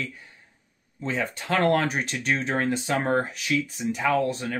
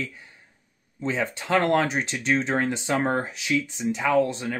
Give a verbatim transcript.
We have a ton of laundry to do during the summer, sheets and towels and everything.